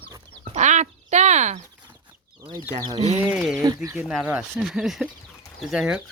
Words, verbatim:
আটটা ওই দেখো এদিকে না আরো আছে তো যাই হোক